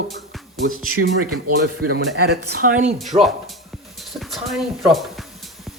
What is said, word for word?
with turmeric and olive food. I'm going to add a tiny drop, just a tiny drop